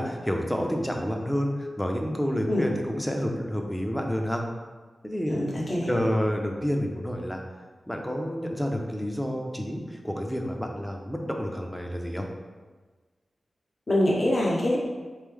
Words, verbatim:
hiểu rõ tình trạng của bạn hơn và những câu lời khuyên Ừm. thì cũng sẽ hợp hợp ý với bạn hơn ha. Thế thì, Ừm, ô kê. ờ, đầu tiên mình muốn hỏi là bạn có nhận ra được cái lý do chính của cái việc là bạn làm mất động lực hàng ngày là gì không? Mình nghĩ là cái